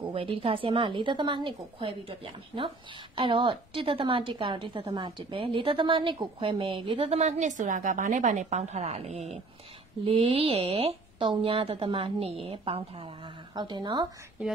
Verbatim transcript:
ကိုပဲဒီတစ်ခါဆရာမလေးသက်သမနှစ်ကိုခွဲပြီးတွက်ပြမယ်နော်အဲ့တော့တစ်သက်သမတစ်ကတော့တစ်သက်သမတစ်ပဲလေးသက်သမနှစ်ကိုခွဲမယ်လေးသက်သမနှစ်ဆိုတာကဘာနဲ့ဘာနဲ့ပေါင်းထားတာလဲလေးရယ်သုံးညသက်သမနှစ်ရယ်ပေါင်းထားတာဟုတ်တယ်နော်